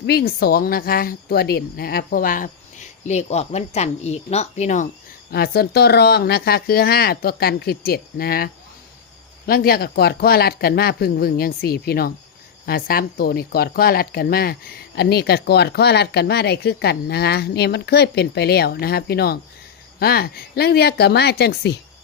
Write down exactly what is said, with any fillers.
วิ่งสองนะคะตัวเด่นนะคะเพราะว่าเลขออกวันจันทร์อีกเนาะพี่น้องอ่าส่วนตัวรองนะคะคือห้าตัวกันคือเจ็ดนะคะลังเทียกับกอดข้อรัดกันมาพึ่งวึงยังสี่พี่น้องอ่าสามตัวนี่กอดข้อรัดกันมาอันนี้กับกอดข้อรัดกันมาได้คือกันนะคะนี่มันเคยเป็นไปแล้วนะคะพี่น้องอ่าลังเทียกับมาจังสี่